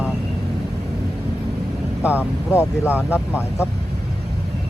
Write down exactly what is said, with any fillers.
ตามรอบเวลานัดหมายครับ